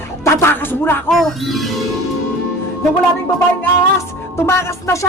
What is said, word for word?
Tatakas muna ako! Nawala na yung babaeng ahas! Tumakas na siya!